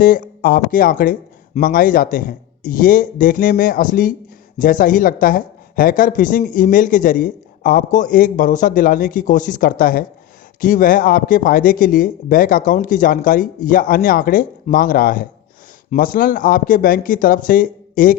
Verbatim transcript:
से आपके आंकड़े मंगाए जाते हैं। ये देखने में असली जैसा ही लगता है। हैकर फिशिंग ईमेल के जरिए आपको एक भरोसा दिलाने की कोशिश करता है कि वह आपके फ़ायदे के लिए बैंक अकाउंट की जानकारी या अन्य आंकड़े मांग रहा है। मसलन आपके बैंक की तरफ से एक